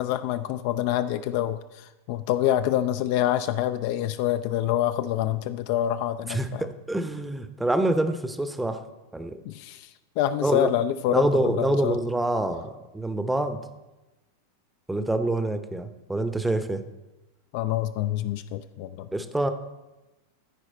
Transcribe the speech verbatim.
زحمة يكون في مدينة هادية كده و- والطبيعة كده، والناس اللي هي عايشة حياة بدائية شوية كده، اللي هو آخد الغرامتين بتوعي وأروح أقعد هناك، فاهم؟ طب يا عم نتقابل في السويس صراحة يعني. يا عم سهل، ناخده ألف أوروبا ناخده كلها إن ناخده شاء الله. مزرعة جنب بعض، ولا نتقابلوا هناك يعني، ولا انت شايف ايه؟ خلاص، ما فيش مشكلة، يلا. قشطة.